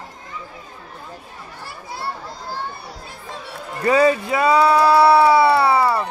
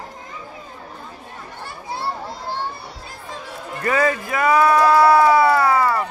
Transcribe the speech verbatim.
Good job!